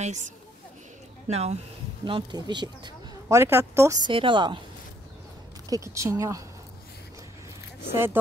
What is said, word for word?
Mas não, não teve jeito. Olha aquela torceira lá, ó. O que que tinha, ó. Isso é